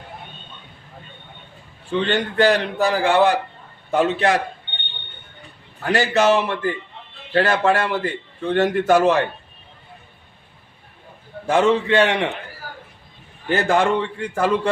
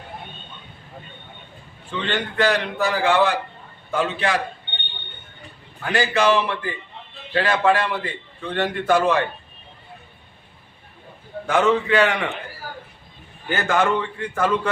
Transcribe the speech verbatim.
शिवजयंतीच्या निमित्तानं गावात तालुक्यात अनेक गावामध्ये खेड्यापाड्यामध्ये शिवजयंती चालू आहे. दारू विक्री आहे ना, हे दारू विक्री चालू कर